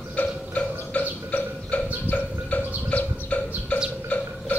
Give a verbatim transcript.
(no speech)